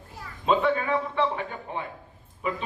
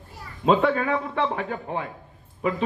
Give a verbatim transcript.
मत घेण्यापुरता भाजप हवाय.